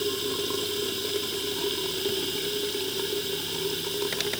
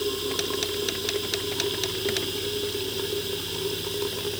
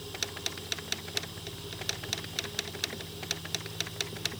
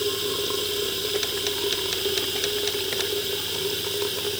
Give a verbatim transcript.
(no speech)